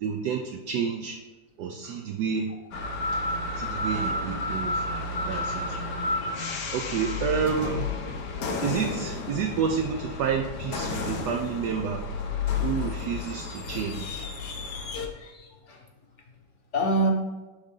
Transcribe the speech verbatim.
they will ten d to change or see the way see the way you do things. That's it. Okay, um is it is it possible to find peace with a family member who refuses to change? Uh,